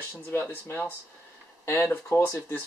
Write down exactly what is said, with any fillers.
questions about this mouse. And of course, if this